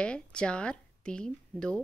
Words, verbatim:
चार तीन दो